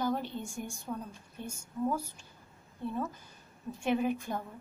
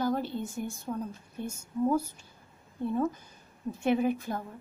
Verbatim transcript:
Flower is is one of his most, you know, favorite flower.